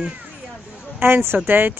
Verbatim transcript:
And so that